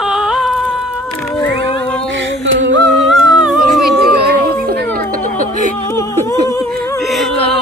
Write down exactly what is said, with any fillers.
What are we doing?